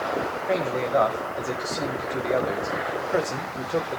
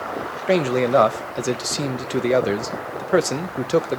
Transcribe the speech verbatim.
Strangely enough, as it seemed to the others, the person who took the